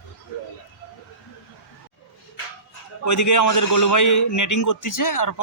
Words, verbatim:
ওইদিকে আমাদের গোলু ভাই নেটিং করতেছে আর